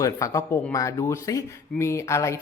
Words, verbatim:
เปิดฝากระโปรงมาดูซิมีอะไร